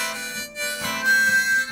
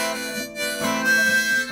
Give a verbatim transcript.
(no speech)